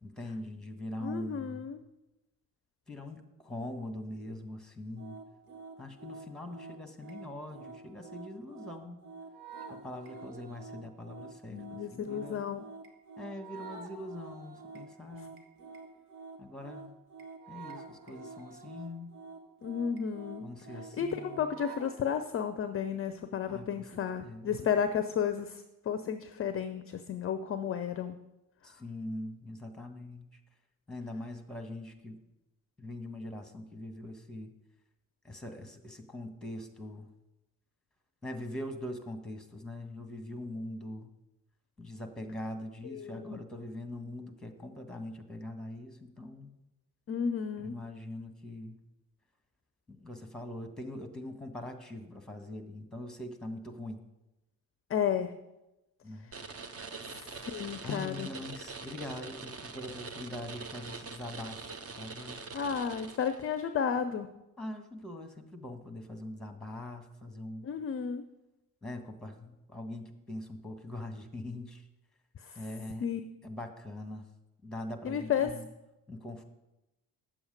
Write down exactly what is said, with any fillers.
entende? De virar um, Uhum. virar um incômodo mesmo, assim. Acho que no final não chega a ser nem ódio, chega a ser desilusão. Acho que a palavra que eu usei mais cedo é a palavra certa, assim, vira, Desilusão. é, vira uma desilusão. Só pensar, agora é isso, as coisas são assim, Uhum. vão ser E tem um pouco assim. de frustração também, né? Se for parar pra Ai, com pensar, de certeza. esperar que as coisas fossem diferentes, assim, ou como eram. Sim, exatamente. Ainda mais para a gente que vem de uma geração que viveu esse, essa, essa- esse contexto, né? Viveu os dois contextos, né? Eu vivi um mundo desapegado disso e agora eu estou vivendo um mundo que é completamente apegado a isso. Então, eu Uhum. imagino que, como você falou, eu tenho, eu tenho um comparativo para fazer ali. Então, eu sei que está muito ruim, É, né? sim, Ai, cara. menina, mas obrigado por, por essa oportunidade de fazer esse desabafo, sabe? Ah, espero que tenha ajudado. Ah, ajudou. É sempre bom poder fazer um desabafo, fazer um, Uhum. né, compa- alguém que pensa um pouco igual a gente. É, Sim. é bacana. Dá, dá E pra me gente fez um, um conforto.